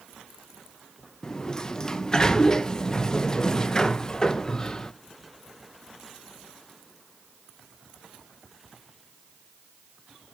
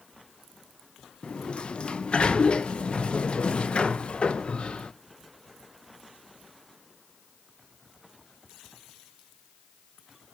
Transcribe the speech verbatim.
(no speech)